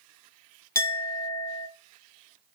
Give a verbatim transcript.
(no speech)